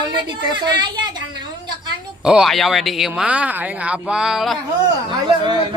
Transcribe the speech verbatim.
Oh, aya we di imah, aing hafal lah.